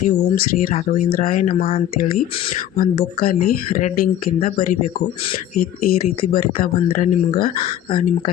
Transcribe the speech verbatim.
ರೀತಿ ಓಂ ಶ್ರೀ ರಾಘವೇಂದ್ರಾಯ ನಮಃ ಅಂಥೇಳಿ ಒಂದು ಬುಕ್ಕಲ್ಲಿ ರೆಡ್ ಇಂಕಿಂದ ಬರಿಬೇಕು. ಈ ಈ ರೀತಿ ಬರಿತಾ ಬಂದ್ರೆ ನಿಮ್ಗೆ ನಿಮ್ಮ